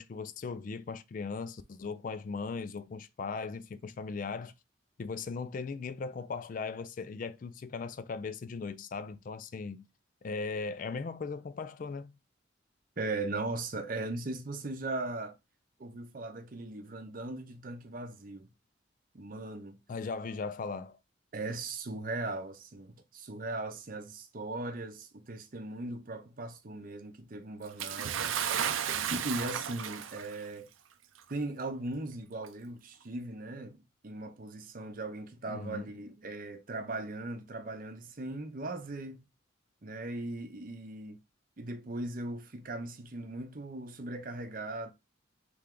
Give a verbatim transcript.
que você ouvir com as crianças, ou com as mães, ou com os pais, enfim, com os familiares, e você não ter ninguém para compartilhar e você e aquilo fica na sua cabeça de noite, sabe? Então, assim, é, é a mesma coisa com o pastor, né? É, nossa, é, não sei se você já ouviu falar daquele livro Andando de Tanque Vazio. Mano, Ah, já ouvi já falar. é surreal, assim, surreal, assim, as histórias, o testemunho do próprio pastor mesmo, que teve um burnout. E, assim, é, tem alguns, igual eu, estive, né, em uma posição de alguém que estava Uhum. ali é, trabalhando, trabalhando e sem lazer, né? E, e, e depois eu ficar me sentindo muito sobrecarregado,